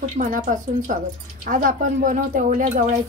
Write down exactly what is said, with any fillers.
खूप मनापासून स्वागत। आज आपण बनवते ओल्या जवळ्याची